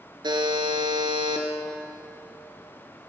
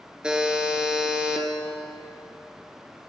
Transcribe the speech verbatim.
(no speech)